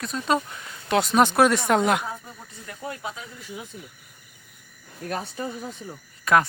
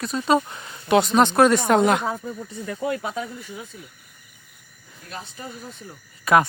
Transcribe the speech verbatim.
কিছুই তো তছনছ করে দিচ্ছে আল্লাহ। দেখো এই পাতাগুলো সোজা ছিল, এই গাছটাও সোজা ছিল। গাছ